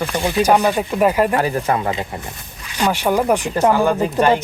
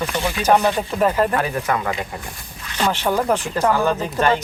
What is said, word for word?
চামড়াটা একটু দেখাই দেন। আর এই যে চামড়া দেখাই দেন। মাশাআল্লাহ দর্শক, চামড়া দেখতে